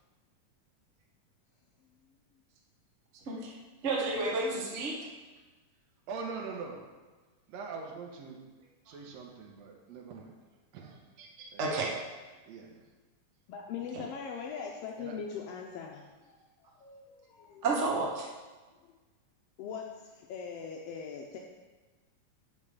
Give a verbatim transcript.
Don't you were going to speak? Oh, no, no, no. Now I was going to say something, but never mind. Okay. Yeah. But Minister Marion, when are you expecting yeah. me to answer? Answer what? What? Uh, uh,